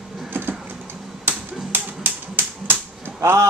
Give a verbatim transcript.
아